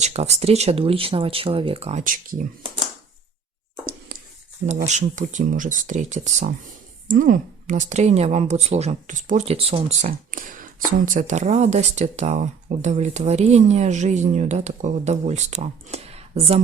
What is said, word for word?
Встреча двуличного человека. Очки. На вашем пути может встретиться. Ну, настроение вам будет сложно испортить. Солнце. Солнце — это радость, это удовлетворение жизнью, да, такое удовольствие.